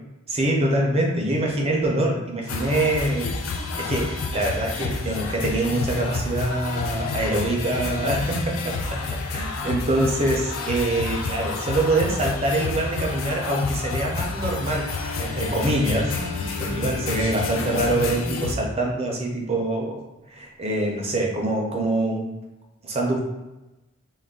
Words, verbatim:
Sí, totalmente. Yo imaginé el dolor, imaginé. Es que la verdad es que yo nunca he tenido mucha capacidad aeróbica. Entonces, eh, claro, solo poder saltar en lugar de caminar, aunque se vea más normal, entre comillas, porque igual se ve bastante raro ver un tipo saltando así, tipo, eh, no sé, como, como usando un